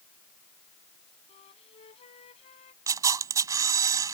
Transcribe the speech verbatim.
(no speech)